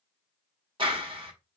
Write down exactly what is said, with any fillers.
(no speech)